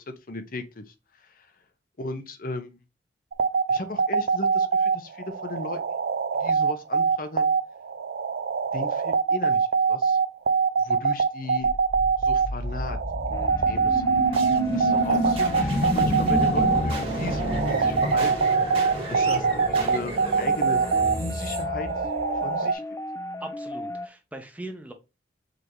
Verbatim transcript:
Prozent von denen täglich. Und ähm, ich habe auch ehrlich gesagt das Gefühl, dass viele von den Leuten, die sowas anprangern, denen fehlt innerlich etwas, wodurch die so fanat in Themen sind. Das ist doch auch so, manchmal bei den Leuten, die lesen und sich verhalten, dass das so eine eigene Unsicherheit von sich gibt. Absolut. Bei vielen Leuten